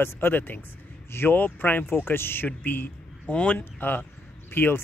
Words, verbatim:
other things. Your prime focus should be on a P L C